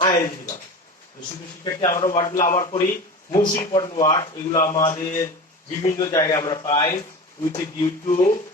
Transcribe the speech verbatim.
ING verb. শুধু শিক্ষার্থী আমরা ওয়ার্ডগুলো আবার করি। মোস্ট ইম্পর্টেন্ট ওয়ার্ড, এগুলো আমাদের বিভিন্ন জায়গায় আমরা পাই। With due to